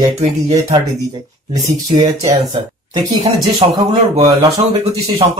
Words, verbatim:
Twenty দিয়ে thirty দিয়ে যায়, সিক্সটি হচ্ছে অ্যান্সার। দেখি এখানে যে সংখ্যাগুলোর লসাগু বের করছি সেই সংখ্যা